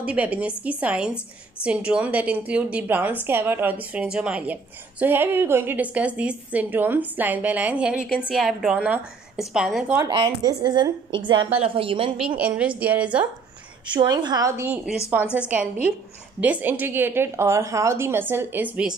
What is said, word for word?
the Babinski signs syndrome that include the brown scabbard or the pharyngomalia. So here we are going to discuss these syndromes line by line. Here you can see I have drawn a spinal cord, and this is an example of a human being in which there is a showing how the responses can be disintegrated or how the muscle is based.